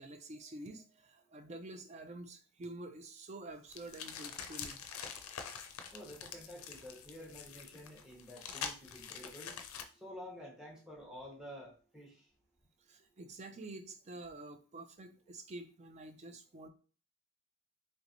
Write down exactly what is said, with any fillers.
Galaxy series. Uh, Douglas Adams' humor is so absurd and fulfilling. Oh, that's a fantastic. The sheer imagination in that series is incredible. So long, and thanks for all the fish. Exactly, it's the uh, perfect escape when I just want